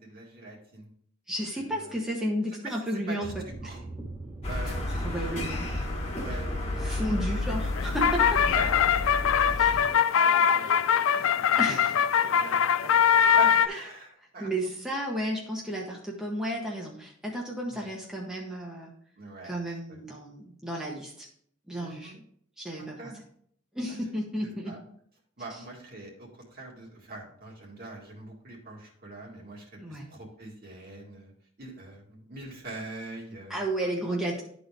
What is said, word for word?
C'est de la gélatine. Je sais pas ce que c'est, c'est une texture un peu C'est pas du gluante, ouais. sucre. Probablement. Fondu, genre. Mais ça, ouais, je pense que la tarte aux pommes, ouais, tu as raison. La tarte aux pommes, ça reste quand même, heu, quand Ouais, même absolument. dans dans la liste. Bien vu, j'y avais pas pensé. C'est ça. Bah, moi, je serais au contraire de enfin, non, j'aime bien j'aime beaucoup les pains au chocolat, mais moi, je serais plus Ouais. tropézienne, heu, il heu, millefeuille, heu Ah ouais, les gros gâteaux.